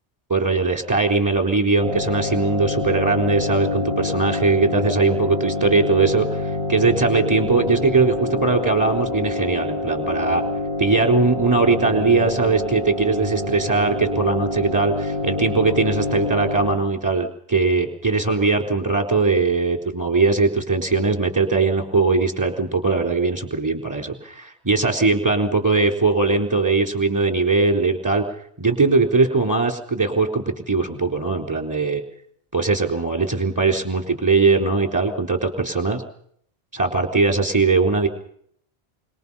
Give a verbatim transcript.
Pues rollo el Skyrim, el Oblivion, que son así mundos súper grandes, ¿sabes? Con tu personaje, que te haces ahí un poco tu historia y todo eso, que es de echarle tiempo. Yo es que creo que justo para lo que hablábamos viene genial, en plan, para pillar un- una horita al día, ¿sabes? Que te quieres desestresar, que es por la noche, ¿qué tal? El tiempo que tienes hasta irte a la cama, ¿no? Y tal, que quieres olvidarte un rato de tus movidas y de tus tensiones, meterte ahí en el juego y distraerte un poco, la verdad que viene súper bien para eso. Y es así, en plan, un poco de fuego lento, de ir subiendo de nivel, de ir tal. Yo entiendo que tú eres como más de juegos competitivos un poco, ¿no? En plan de, pues eso, como el Age of Empires multiplayer, ¿no? Y tal, contra otras personas. O sea, partidas así de una.